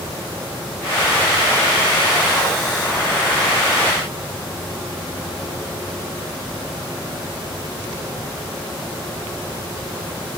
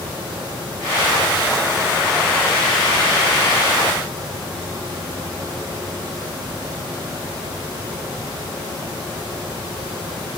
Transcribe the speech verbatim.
(no speech)